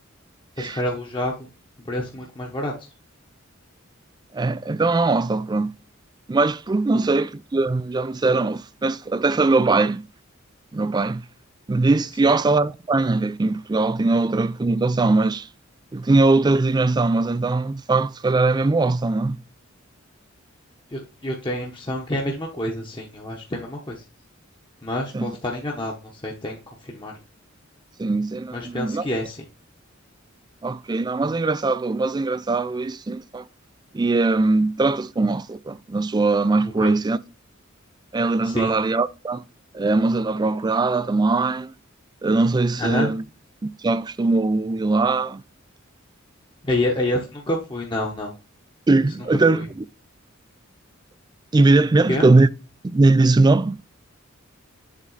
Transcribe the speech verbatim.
Para ficar alojado, um preço muito mais barato. É, então não hostel, pronto. Mas porque não sei, porque já me disseram, penso que até foi meu pai, meu pai, me disse que hostel era em Espanha, que aqui em Portugal tinha outra conotação, mas tinha outra designação, mas então de facto se calhar é mesmo hostel, não é? Eu, eu tenho a impressão que é a mesma coisa, sim, eu acho que é a mesma coisa. Mas Sim, posso estar enganado, não sei, tenho que confirmar. sim, sim, não, Mas penso não, que é, sim. ok, não, mas é engraçado, mas é engraçado isso, sim, de facto. E hum, trata-se de um hostel, pronto, na sua mais pura Uhum. essência. É ali na Cidade da Sim. Alta, é uma zona procurada também. Eu não sei se Aham. já costumou ir lá. Aí, aí esse nunca fui, não, não. Sim, Esse nunca até fui. O evidentemente, porque quê? ele nem, nem disse o nome.